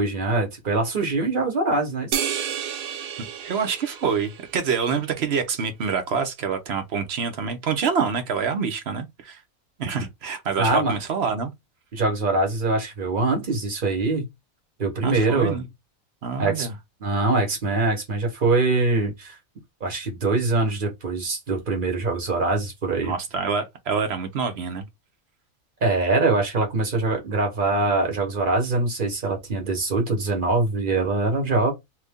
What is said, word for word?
Jean, tipo, ela surgiu em Jogos Vorazes, não é isso? Eu acho que foi. Quer dizer, eu lembro daquele X-Men Primeira Classe, que ela tem uma pontinha também. Pontinha não, né? Que ela é a mística, né? Mas acho que Ah, ela mas começou lá, não? Jogos Vorazes eu acho que veio antes disso aí. Veio Ah, foi, primeiro. né? X... Olha. Não, X-Men, X-Men já foi, acho que dois anos depois do primeiro Jogos Vorazes, por aí. Nossa, tá. Ela, ela era muito novinha, né? É, Era, eu acho que ela começou a joga- gravar Jogos Vorazes, eu não sei se ela tinha dezoito ou dezenove, e ela era jovem.